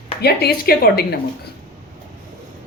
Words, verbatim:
या टेस्ट के अकॉर्डिंग नमक।